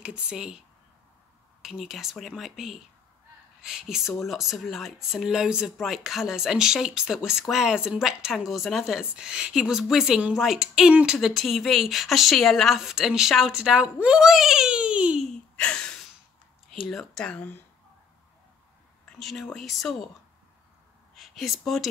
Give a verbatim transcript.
could see. Can you guess what it might be? He saw lots of lights and loads of bright colours and shapes that were squares and rectangles and others. He was whizzing right into the T V as Shia laughed and shouted out, "Whee!" He looked down, and you know what he saw? His body